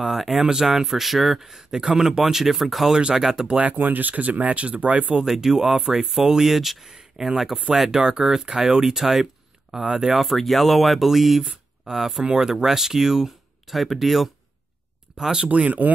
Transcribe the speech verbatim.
Uh, Amazon for sure. They come in a bunch of different colors. I got the black one just because it matches the rifle. They do offer a foliage and like a flat dark earth coyote type. Uh, they offer yellow, I believe, uh, for more of the rescue type of deal. Possibly an orange.